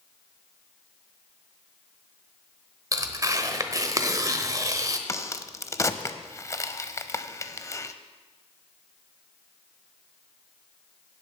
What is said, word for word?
(no speech)